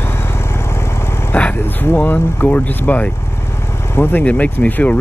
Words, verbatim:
That is one gorgeous bike. One thing that makes me feel